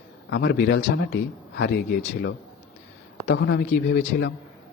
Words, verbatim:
আমার বিড়াল ছানাটি হারিয়ে গিয়েছিল। তখন আমি কি ভেবেছিলাম?